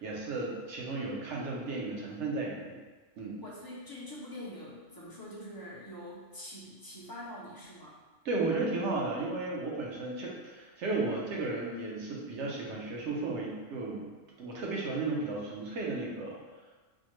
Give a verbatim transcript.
也是其中有看这部电影的成分在里面。嗯。我所以这这部电影怎么说，就是有启启发到你是吗？对，我觉得挺好的，因为我本身其实其实我这个人也是比较喜欢学术氛围，就我特别喜欢那种比较纯粹的那个。